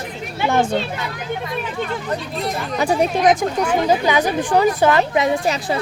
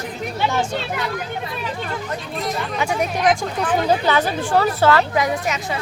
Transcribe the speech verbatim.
Palazzo. আচ্ছা দেখতে পাচ্ছেন খুব সুন্দর প্লাজো, ভীষণ সফট, প্রাইস হচ্ছে একশো